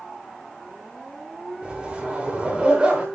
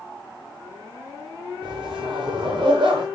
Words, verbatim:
(no speech)